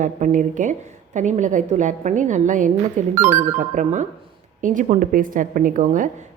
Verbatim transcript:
Add பண்ணியிருக்கேன். தனி மிளகாய் தூள் ஆட் பண்ணி நல்லா எண்ணெய் தெளிஞ்சு வந்ததுக்கப்புறமா இஞ்சி பூண்டு பேஸ்ட் ஆட் பண்ணிக்கோங்க.